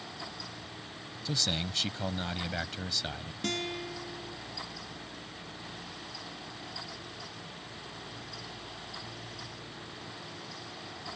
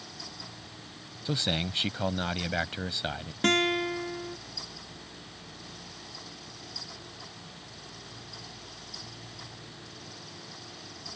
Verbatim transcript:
So saying, she called Nadia back to her side.